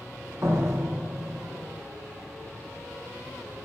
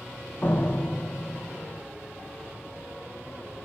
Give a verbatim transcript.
(no speech)